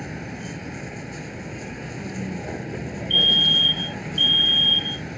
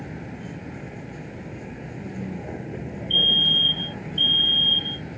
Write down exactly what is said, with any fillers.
(no speech)